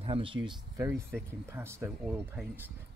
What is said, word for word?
Hammers use very thick impasto oil paints